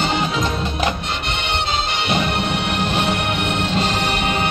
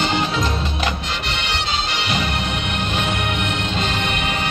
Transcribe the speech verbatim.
(no speech)